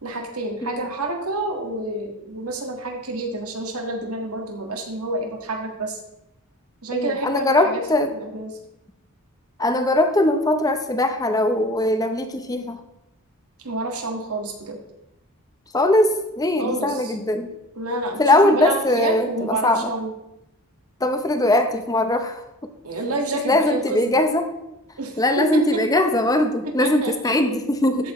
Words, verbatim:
لحاجتين، حاجة حركة و- ومثلا حاجة كرياتيف عشان اشغل دماغي برضه، ما بقاش اللي هو ايه بتحرك بس. عشان كده مم. بحب انا الحاجات جربت الرياضة. انا جربت من فترة السباحة، لو لو ليكي فيها. ما اعرفش اعمل خالص بجد خالص؟ دي دي سهلة خالص. جدا لا لا، في شوفي الاول، بس بلعب آه، كياك وما بتبقى بعرفش صعبة. اعمل. طب افرض وقعتي في مرة؟ اللايف مش جاكيت لازم بقى تبقي قصدي. جاهزة؟ لا، لازم تبقي جاهزة برضو، لازم تستعدي.